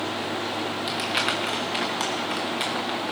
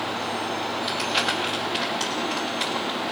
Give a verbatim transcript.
(no speech)